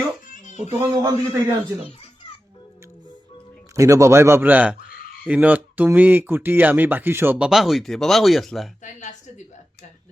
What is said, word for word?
তখন ওখান থেকে তাইরে আনছিলাম। ইনো বাবাই বাবরা ইনো তুমি কুটি আমি বাকি সব বাবা হইতে বাবা হই আসলা।